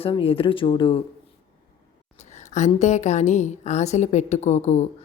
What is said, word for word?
కోసం ఎదురు చూడు, అంతేకాని ఆశలు పెట్టుకోకు.